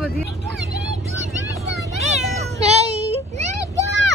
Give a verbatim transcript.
ਵਧੀਆ।